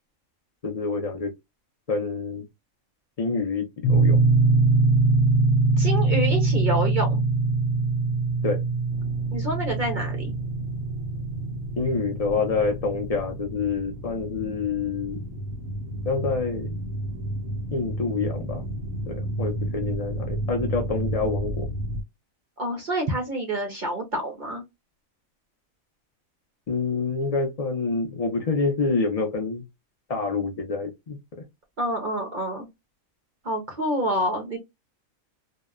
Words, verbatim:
就是我想去跟金鱼一起游泳。金鱼一起游泳？对。你说那个在哪里？金鱼的话在东加，就是算是要在印度洋吧。对，我也不确定在哪里，它是叫东加王国。哦，所以它是一个小岛吗？嗯，应该算，我不确定是有没有跟大陆接在一起。对。嗯嗯嗯，好酷哦！你